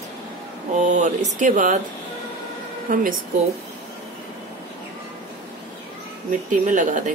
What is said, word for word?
और इसके बाद हम इसको मिट्टी में लगा देंगे।